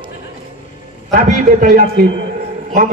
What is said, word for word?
Tapi beta yakin